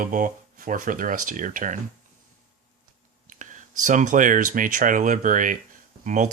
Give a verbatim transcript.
for the rest of your turn. Some players may try to liberate multiple